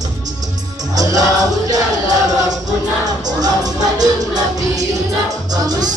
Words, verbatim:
Allahu Jalla Rabbuna Muhammadun Nabiyuna